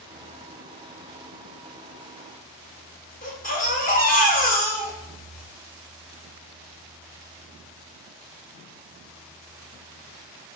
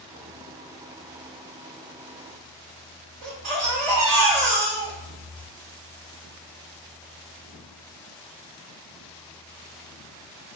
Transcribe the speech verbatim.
(no speech)